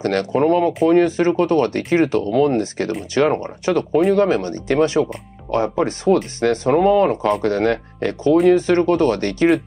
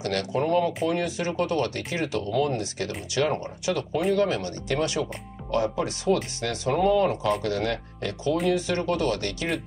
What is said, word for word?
ね、このまま購入することができると思うんですけども、違うのかな。ちょっと購入画面まで行ってみましょうか。あ、やっぱりそうですね。そのままの価格でね、えー、購入することができるっ